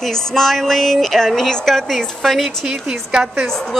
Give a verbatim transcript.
He's smiling and he's got these funny teeth. He's got this little